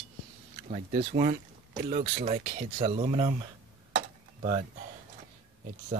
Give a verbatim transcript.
Like this one, it looks like it's aluminum, but it's uh,